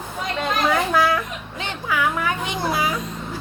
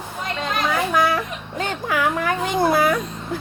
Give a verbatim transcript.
แบกไม้มารีบหาไม้วิ่งมา